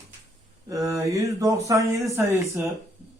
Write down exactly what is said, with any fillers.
yüz doksan yedi sayısı